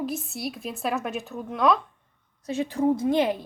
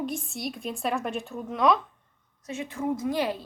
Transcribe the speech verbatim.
drugi sig, więc teraz będzie trudno. W sensie trudniej.